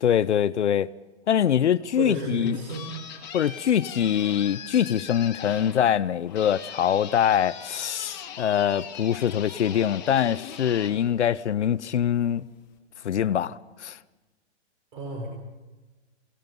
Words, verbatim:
对对对，但是你是具体或者具体具体生辰在哪个朝代，呃，不是特别确定，但是应该是明清附近吧？哦，